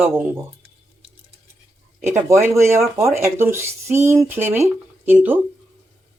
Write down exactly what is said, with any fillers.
লবঙ্গ। এটা বয়েল হয়ে যাওয়ার পর একদম সিম ফ্লেমে কিন্তু